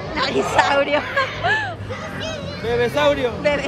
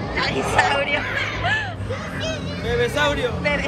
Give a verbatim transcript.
Dinosaurio. Bebesaurio. Bebe